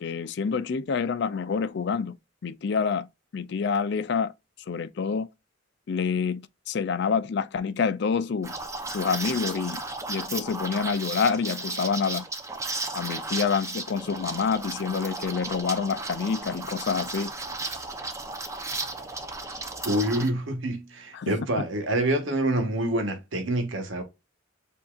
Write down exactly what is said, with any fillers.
eh, siendo chicas eran las mejores jugando. Mi tía, la- mi tía Aleja, sobre todo, le, se ganaba las canicas de todos sus, sus amigos y, y estos se ponían a llorar y acusaban a, la, a mi tía con sus mamás diciéndole que le robaron las canicas y cosas así. Uy, uy, uy. Epa, eh, ha debido tener una muy buena técnica, esa